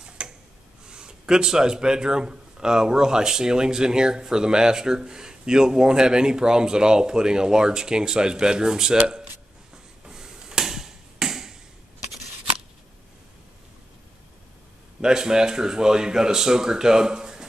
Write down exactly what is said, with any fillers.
Good sized bedroom, uh, real high ceilings in here for the master. You won't have any problems at all putting a large king size bedroom set. Nice master as well. You've got a soaker tub